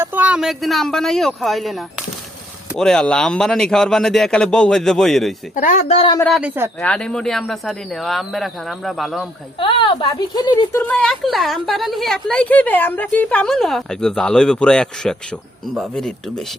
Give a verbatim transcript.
তো আম একদিন আম বানাইও খাওয়াইলে না। ওরে আল্লাহ, আম বানানি খাবার বানিয়ে দিয়ে কালে বউ হইতে বইয়ে রইছে। রাত দর আমি রাডি স্যার আড়ি মুড়ি আমরা সারি নে আম মেরা খান, আমরা ভালো আম খাই। ও ভাবি খেলি ঋতুর মা একলা আম বানানি হে একলাই খাইবে, আমরা কি পামু না? আজকে জাল হইবে পুরো একশো একশো। ভাবির একটু বেশি।